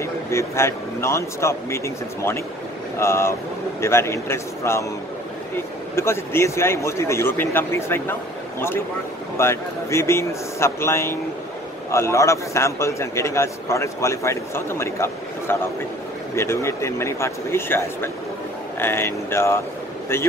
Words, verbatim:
We've had non-stop meetings since morning. Uh, we've had interest from, because it's D S U I, mostly the European companies right now, mostly. But we've been supplying a lot of samples and getting our products qualified in South America to start off with. We are doing it in many parts of Asia as well. And uh, the